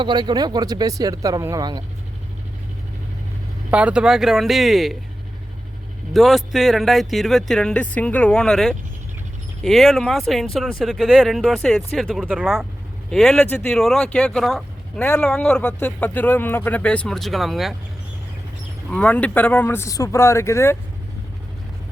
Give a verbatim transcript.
குறைக்க முடியும், குறைச்சி பேசி எடுத்துறவங்க வாங்க. இப்போ அடுத்து பார்க்குற வண்டி தோஸ்து ரெண்டாயிரத்தி இருபத்தி ரெண்டு சிங்கிள் ஓனரு, ஏழு மாதம் இன்சூரன்ஸ் இருக்குது, ரெண்டு வருஷம் எஃப்சி எடுத்து கொடுத்துடலாம். ஏழு லட்சத்தி இருபது ரூபா கேட்குறோம். நேரில் வாங்க ஒரு பத்து பத்து ரூபாய் முன்ன பின்ன பேசி முடிச்சுக்கலாமுங்க. வண்டி பெர்ஃபார்மன்ஸ் சூப்பராக இருக்குது.